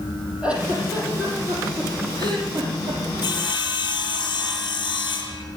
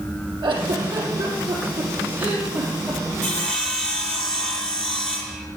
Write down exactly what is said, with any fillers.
(no speech)